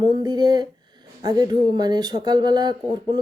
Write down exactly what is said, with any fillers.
মন্দিরে আগে ঢু মানে সকালবেলা কোনো